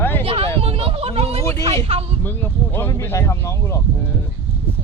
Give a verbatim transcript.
อย่ามึงต้องพูดน้องไม่มีใครทำมึงก็พูดโอ้ไม่มีใครทำน้องกูหรอก